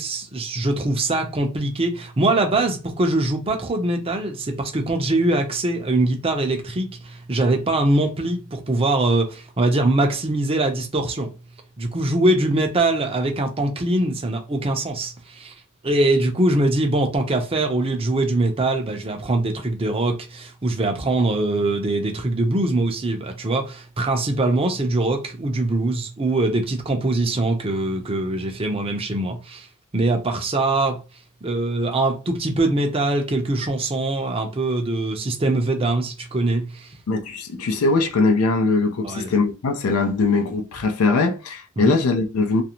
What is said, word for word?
je trouve ça compliqué. Moi, à la base, pourquoi je joue pas trop de métal, c'est parce que quand j'ai eu accès à une guitare électrique, j'avais pas un ampli pour pouvoir, euh, on va dire, maximiser la distorsion. Du coup, jouer du métal avec un temps clean, ça n'a aucun sens. Et du coup, je me dis, bon, tant qu'à faire, au lieu de jouer du métal, bah, je vais apprendre des trucs de rock ou je vais apprendre euh, des, des trucs de blues, moi aussi. Bah, tu vois, principalement, c'est du rock ou du blues ou euh, des petites compositions que, que j'ai fait moi-même chez moi. Mais à part ça, euh, un tout petit peu de métal, quelques chansons, un peu de System of a Down, si tu connais. Mais tu, sais, tu sais, ouais, je connais bien le, le groupe Ouais. System of a Down, c'est l'un de mes groupes préférés. Et là, Mhm. j'allais revenir,